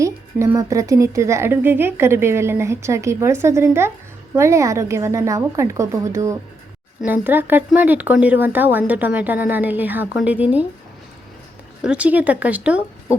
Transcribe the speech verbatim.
ನಮ್ಮ ಪ್ರತಿನಿತ್ಯದ ಅಡುಗೆಗೆ ಕರಿಬೇವೆಲೆನ ಹೆಚ್ಚಾಗಿ ಬಳಸೋದ್ರಿಂದ ಒಳ್ಳೆಯ ಆರೋಗ್ಯವನ್ನು ನಾವು ಕಂಡ್ಕೋಬಹುದು. ನಂತರ ಕಟ್ ಮಾಡಿ ಇಟ್ಕೊಂಡಿರುವಂಥ ಒಂದು ಟೊಮೆಟೊನ ನಾನಿಲ್ಲಿ ಹಾಕ್ಕೊಂಡಿದ್ದೀನಿ. ರುಚಿಗೆ ತಕ್ಕಷ್ಟು